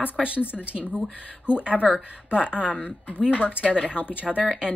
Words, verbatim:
ask questions to the team, who, whoever, but um, we work together to help each other. And